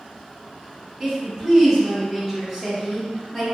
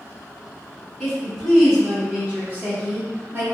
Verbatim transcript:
"If you please, Mother Nature," said he, "I